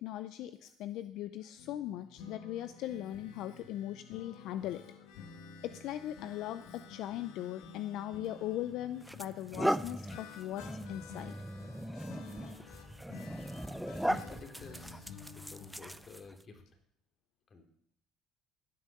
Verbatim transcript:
Technology expanded beauty so much that we are still learning how to emotionally handle it. It's like we unlocked a giant door and now we are overwhelmed by the vastness of what's inside. Aesthetics has become both a gift and